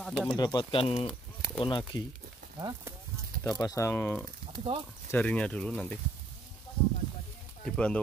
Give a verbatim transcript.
untuk mendapatkan onagi. Hah? Kita pasang jaringnya dulu nanti dibantu